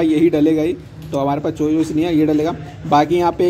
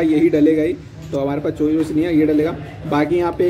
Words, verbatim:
यही डलेगा ही, तो हमारे पास चॉइस नहीं है, ये डलेगा। बाकी यहाँ पे